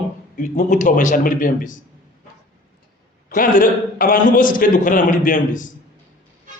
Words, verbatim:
mutaho amajana muri B M B C kandi abantu bose twe dukorana muri B M B C